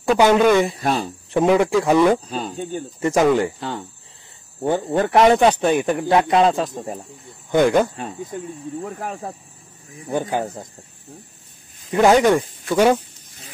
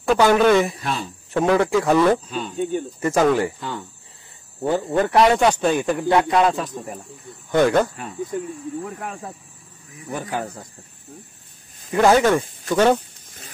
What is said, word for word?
तो पांढरे हा शंभर टक्के खाल्लं ते चांगले. हा वर वर काळच असतं, इथं डाग काळाच असतो त्याला. होय का? वर काळच वर काळच असतं. तिकडे आहे का तुकाराम?